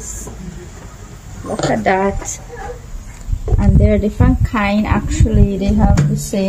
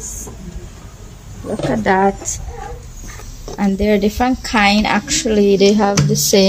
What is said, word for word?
Look at that. And they're different kind. Actually, they have the same